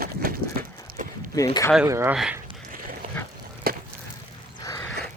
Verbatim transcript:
me and Kyler are.